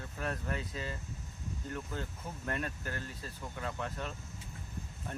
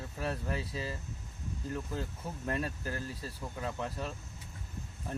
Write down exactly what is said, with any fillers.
સરફરાજભાઈ છે એ લોકોએ ખૂબ મહેનત કરેલી છે છોકરા પાછળ.